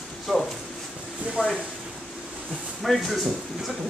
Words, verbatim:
So, if I make this